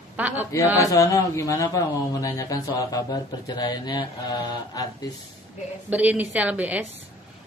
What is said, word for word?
Pak, ya Pak Suwarno, gimana Pak mau menanyakan soal kabar perceraiannya uh, artis berinisial B S?